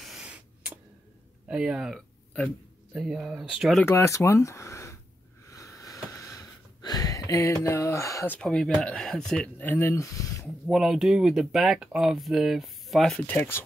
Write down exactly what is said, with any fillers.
a uh, a, a uh, Strata-Glass one, and uh, that's probably about that's it. And then what I'll do with the back of the Vivatex